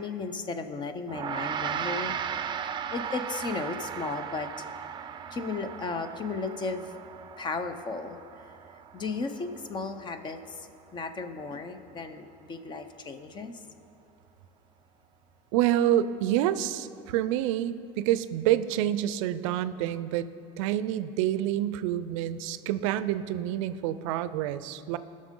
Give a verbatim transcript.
instead of letting my mind wander. It, it's, you know, it's small, but cumul- uh, cumulative, powerful. Do you think small habits matter more than big life changes? Well, yes, for me, because big changes are daunting, but tiny daily improvements compound into meaningful progress.